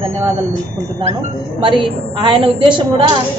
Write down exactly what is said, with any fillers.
ధన్యవాదాలు తెలుపుకుంటున్నాను. మరి ఆయన ఉద్దేశం కూడా